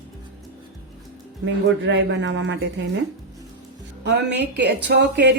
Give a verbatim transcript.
Mango dry બનાવવા માટે થઈને. હવે મેં છ કેરી